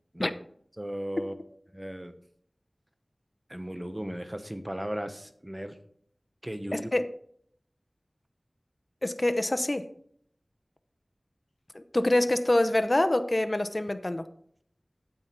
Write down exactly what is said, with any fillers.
No. Esto eh, es muy loco, me dejas sin palabras, Ner. Qué yuyu. Es que, es que es así. ¿Tú crees que esto es verdad o que me lo estoy inventando?